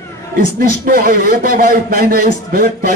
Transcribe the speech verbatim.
ist nicht nur europaweit, nein, er ist weltweit.